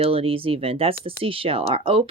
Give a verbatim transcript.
abilities even. That's the seashell. Our open